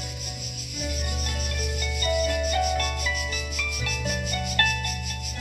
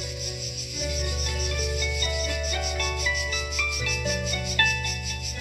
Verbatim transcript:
(no speech)